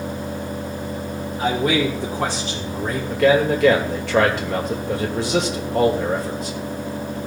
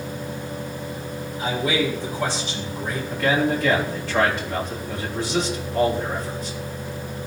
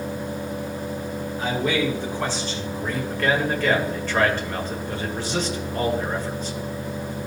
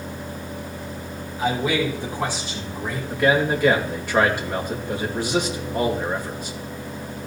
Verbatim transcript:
I weighed the question great. Again and again they tried to melt it, but it resisted all their efforts.